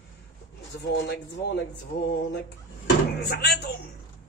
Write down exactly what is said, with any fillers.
Dzwonek, dzwonek, dzwonek. Zaletą!